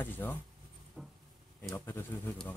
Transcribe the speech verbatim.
빠지죠. 네, 옆에도 슬슬 돌아가.